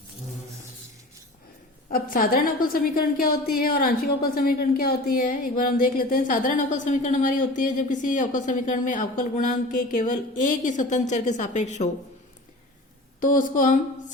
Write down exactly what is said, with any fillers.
अब साधारण अवकल समीकरण क्या होती है और आंशिक अवकल समीकरण क्या होती है, एक बार हम देख लेते हैं। साधारण अवकल समीकरण हमारी होती है जब किसी अवकल समीकरण में अवकल गुणांक के केवल एक ही स्वतंत्र चर के सापेक्ष हो तो उसको हम